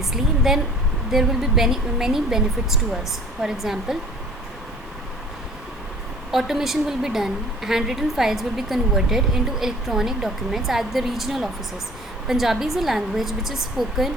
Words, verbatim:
then there will be many benefits to us. For example, automation will be done, handwritten files will be converted into electronic documents at the regional offices. Punjabi is a language which is spoken